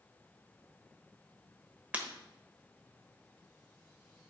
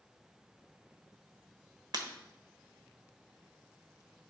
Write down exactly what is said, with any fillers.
(no speech)